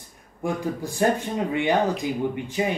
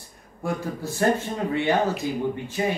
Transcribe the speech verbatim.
but the perception of reality would be changed.